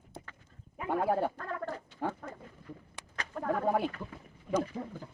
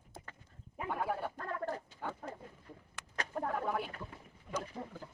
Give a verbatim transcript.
Mana lagi ada? Hah? Banyak lama nih.